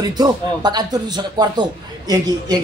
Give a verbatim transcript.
Itu, pag adto dito sa kwarto, yung